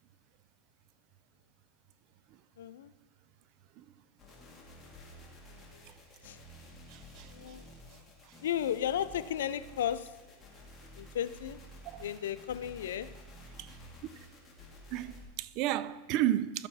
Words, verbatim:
Mm-hmm. You you're not taking any course in twenty in the coming year. Yeah.